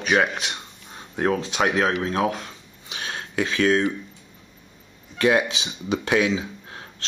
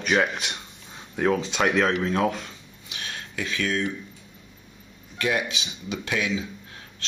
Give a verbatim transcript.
object that you want to take the O-ring off. If you get the pin